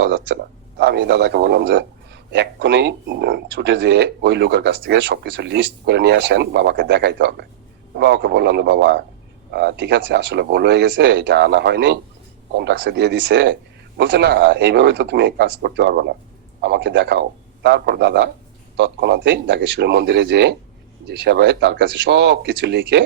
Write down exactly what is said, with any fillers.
যাচ্ছে না। আমি দাদাকে বললাম যে এক্ষুনি ছুটে যেয়ে ওই লোকের কাছ থেকে সবকিছু লিস্ট করে নিয়ে আসেন, বাবাকে দেখাইতে হবে। বাবাকে বললাম যে বাবা ঠিক আছে, আসলে ভুল হয়ে গেছে, এটা আনা হয়নি, কন্ট্রাক্টে দিয়ে দিছে। বলছে না, এইভাবে তো তুমি কাজ করতে পারবে না, আমাকে দেখাও। তারপর দাদা তৎক্ষণাতেই ঢাকেশ্বরী মন্দিরে যেয়ে যে সেবায় তার কাছে সবকিছু লিখে